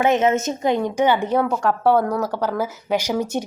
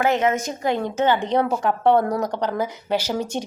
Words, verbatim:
നമ്മുടെ ഏകാദശി കഴിഞ്ഞിട്ട് അധികം ഇപ്പോൾ കപ്പ വന്നു എന്നൊക്കെ പറഞ്ഞ് വിഷമിച്ചിരിക്കും